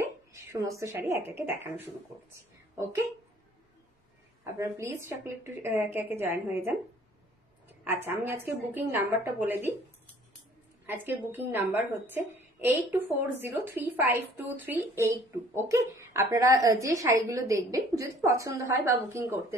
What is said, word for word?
সমস্ত শাড়ি এক একে দেখানো শুরু করছি। ওকে, আপনারা প্লিজ সকলে একটু একে একে জয়েন হয়ে যান। আচ্ছা, আমি আজকে বুকিং নাম্বারটা বলে দিই। আজকের বুকিং নাম্বার হচ্ছে eight two four zero three five two three eight two. ওকে, আপনারা যে শাড়িগুলো দেখবেন যদি পছন্দ হয় বা বুকিং করতে